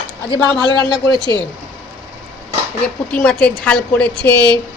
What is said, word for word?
আজকে মা ভালো রান্না করেছে। আজকে পুঁটি মাছের ঝাল করেছে,